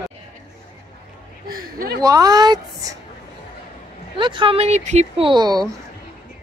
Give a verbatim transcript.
What? Look how many people.